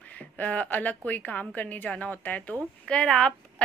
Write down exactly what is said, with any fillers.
अलग कोई काम करने जाना होता है तो। अगर आप